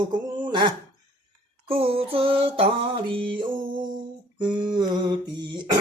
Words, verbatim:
cũng nè cô dư ta đi ô cứ đi